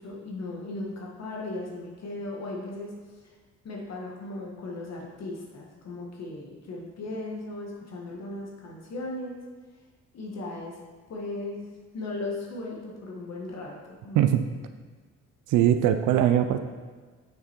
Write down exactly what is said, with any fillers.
y no, y nunca paro y así me quedo. O hay veces me pasa como con los artistas, como que yo empiezo escuchando algunas canciones y ya después no los suelto por un buen rato. Como Sí, tal cual, a mí me pasa.